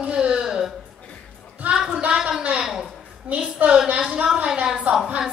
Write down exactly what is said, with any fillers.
คือถ้าคุณได้ตำแหน่ง มิสเตอร์ National Thailand สองพัน